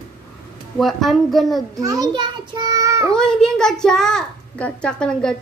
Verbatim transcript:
What I'm gonna do? Ay, gacha! Oh, hindi yung gacha! Gacha ka ng gacha.